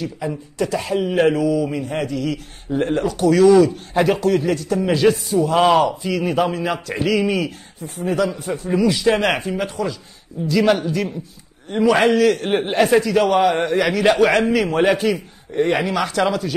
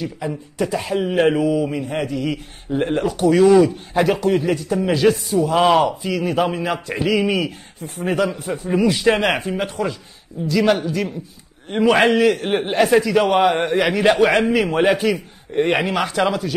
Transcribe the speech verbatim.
أن تتحللوا من هذه القيود، هذه القيود التي تم جسها في نظامنا التعليمي، في نظام في المجتمع. فيما تخرج ديما ديما المعلم الاساتذه، ويعني لا اعمم، ولكن يعني مع احترامات